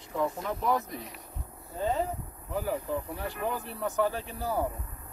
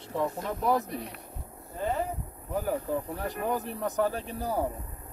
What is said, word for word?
کارخونه باز نیست. والا کارخونهش باز نیست مساله که نارو